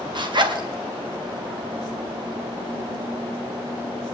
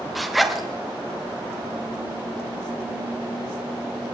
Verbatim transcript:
(no speech)